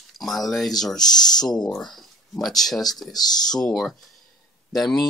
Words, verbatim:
My legs are sore. My chest is sore. That means